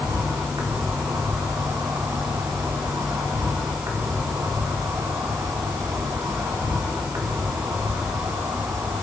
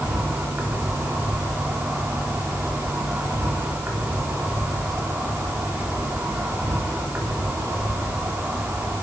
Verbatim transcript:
(no speech)